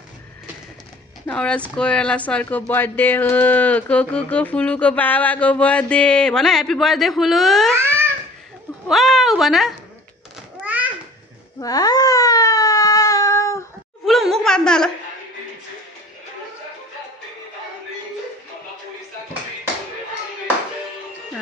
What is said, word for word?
नवराज कोइराला सरको बर्थडे हो कोकुको फुलुको बाबाको बर्थडे भन ह्यापी बर्थडे फुलु वाउ भन वाउ फुलु मुख मार्न ल